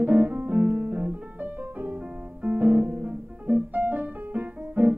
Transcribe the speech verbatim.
(no speech)